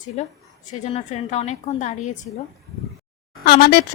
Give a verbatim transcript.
ছিল, সেজন্য ট্রেনটা অনেকক্ষণ দাঁড়িয়েছিল। আমাদের